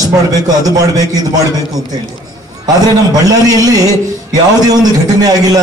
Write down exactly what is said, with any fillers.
ಮಾಡಬೇಕು, ಅದು ಮಾಡಬೇಕು, ಇದು ಮಾಡಬೇಕು ಅಂತ ಹೇಳಿ. ಆದ್ರೆ ನಮ್ಮ ಬಳ್ಳಾರಿಯಲ್ಲಿ ಯಾವುದೇ ಒಂದು ಘಟನೆ ಆಗಿಲ್ಲ.